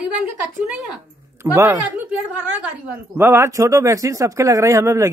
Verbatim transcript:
गरीबन के कच्चू नहीं है, आदमी पेट भर रहा है गरीबन को। बाबा छोटो वैक्सीन सबके लग रही है, हमें भी लगी।